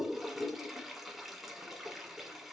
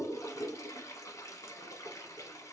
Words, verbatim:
(no speech)